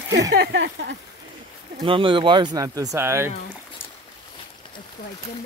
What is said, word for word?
Normally the water's not this high. It's like